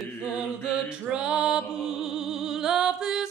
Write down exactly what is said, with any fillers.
With all the trouble of this